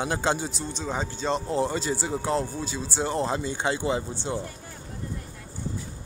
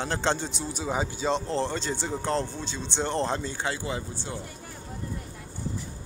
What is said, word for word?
那干脆租这个还比较哦，而且这个高尔夫球车哦还没开过，还不错。